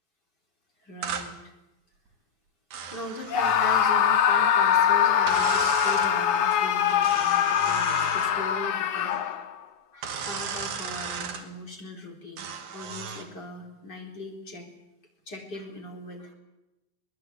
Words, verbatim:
Right. Now the timelines, you know, time passes and the speed animals leave their entertainers to slowly become part of our you know emotional routine, almost like a nightly check check in, you know, with